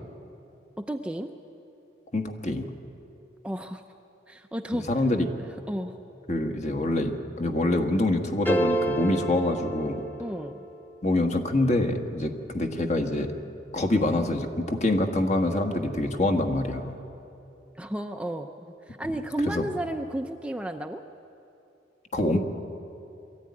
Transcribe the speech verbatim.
어떤 게임? 공포 게임. 어, 어, 더, 사람들이 어, 그 이제 원래 원래 운동 유튜버다 보니까 몸이 좋아가지고 어, 몸이 엄청 큰데 이제 근데 걔가 이제 겁이 많아서 이제 공포 게임 같은 거 하면 사람들이 되게 좋아한단 말이야. 어, 어. 아니, 겁 그래서 많은 사람이 공포 게임을 한다고? 겁